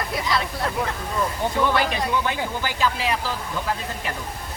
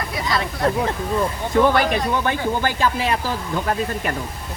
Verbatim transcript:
শুভ শুভ শুভ ভাইকে শুভ ভাই শুভ ভাইকে আপনি এত ধোকা দিয়েছেন কেন?